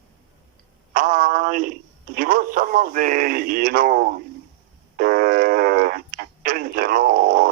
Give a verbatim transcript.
Uh, give us some of the, you know, uh, change the law